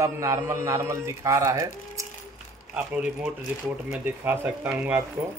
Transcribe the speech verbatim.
सब normal normal दिखा रहा है। आप लोग रिमोट रिपोर्ट में दिखा सकता हूँ आपको।